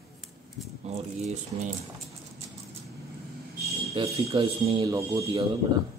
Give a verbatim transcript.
और ये इसमें पेप्सी का इसमें ये लोगो दिया हुआ है बड़ा।